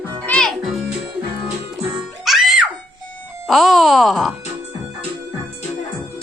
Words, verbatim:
A.